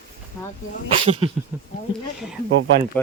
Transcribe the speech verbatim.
પોપન પર